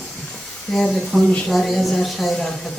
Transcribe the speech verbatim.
Değerli konuşlar, yazar, şair arkadaşlar.